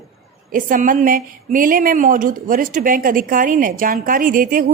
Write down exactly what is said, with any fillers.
इस संबंध में मेले में मौजूद वरिष्ठ बैंक अधिकारी ने जानकारी देते हुए